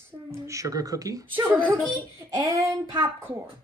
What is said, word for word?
Some sugar cookie. Sugar, sugar cookie, cookie and popcorn.